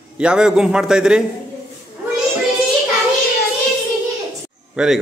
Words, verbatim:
ಯಾವ್ಯಾವ ಗುಂಪು ಮಾಡ್ತಾ ಇದ್ರಿ? Very good.